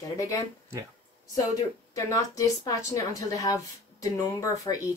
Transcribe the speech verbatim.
get it again. Yeah. So they're, they're not dispatching it until they have the number for each